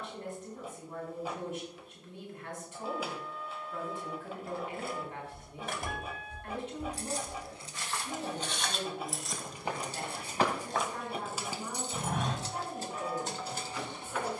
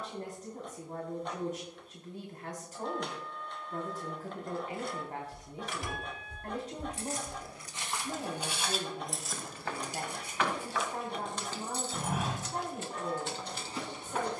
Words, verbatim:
I still don't see why Lord George should leave the house at all. Brotherton couldn't know anything about his nudity, and if George was never knows all of the rest of the best, to find out his miles, telling it all. So